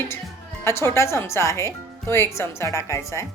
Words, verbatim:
हा छोटा चमचा आहे तो एक चमचा टाकायचा आहे.